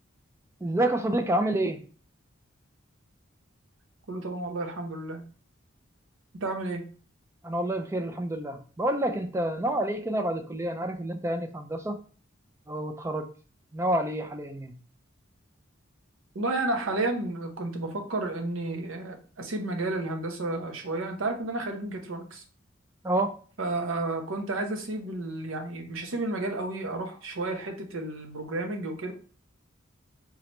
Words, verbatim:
ازيك يا صديقي عامل ايه؟ كله تمام والله الحمد لله. انت عامل ايه؟ انا والله بخير الحمد لله. بقول لك انت ناوي على ايه كده بعد الكلية؟ انا عارف ان انت يعني في هندسة او اتخرجت. ناوي على ايه حاليا يعني؟ والله انا حاليا كنت بفكر اني آه، اسيب مجال الهندسه شويه. انت عارف ان انا خريج ميكاترونكس، اه. فكنت عايز اسيب ال... يعني مش اسيب المجال قوي، اروح شويه لحته البروجرامنج وكده.